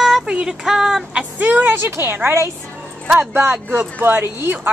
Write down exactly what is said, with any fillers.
for you to come as soon as you can, right, Ace? Bye-bye, good buddy. You are